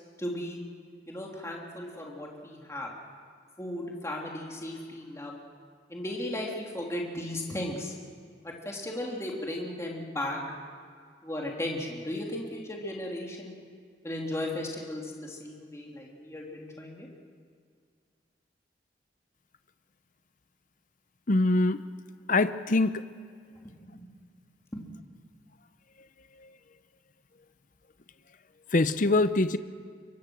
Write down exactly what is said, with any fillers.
to be, you know, thankful for what we have: food, family, safety, love. In daily life, we forget these things, but festival they bring them back to our attention. Do you think future generation will enjoy festivals the same way like we are enjoying it? Mm, I think festival teaches